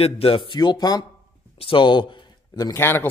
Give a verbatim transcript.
did the fuel pump, so the mechanical